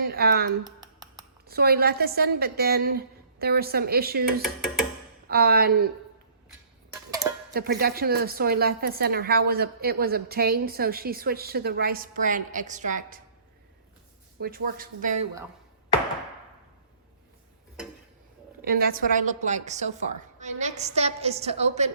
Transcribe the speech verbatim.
um, soy lecithin, but then there were some issues on the production of the soy lecithin or how was it was obtained. So she switched to the rice bran extract, which works very well. And that's what I look like so far. My next step is to open